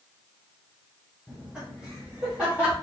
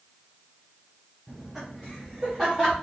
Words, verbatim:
(no speech)